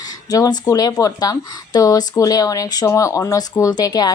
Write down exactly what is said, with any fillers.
যখন স্কুলে পড়তাম তো স্কুলে অনেক সময় অন্য স্কুল থেকে